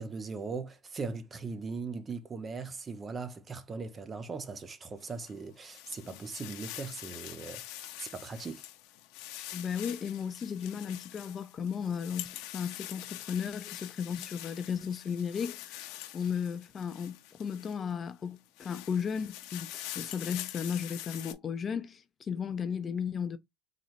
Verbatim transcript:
de zéro, faire du trading, des commerces et voilà, faire cartonner, faire de l'argent. Ça, je trouve ça, c'est, c'est pas possible de le faire, c'est, euh, c'est pas pratique. Ben oui, et moi aussi j'ai du mal un petit peu à voir comment euh, l'entre- enfin, cet entrepreneur qui se présente sur euh, les réseaux sociaux numériques, en, me, enfin, en promettant à, aux, enfin, aux jeunes, il s'adresse majoritairement aux jeunes, qu'ils vont gagner des millions d'euros